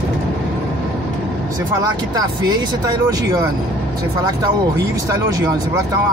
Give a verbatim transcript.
Você falar que tá feio, você tá elogiando. Você falar que tá horrível, você tá elogiando. Você falar que tá uma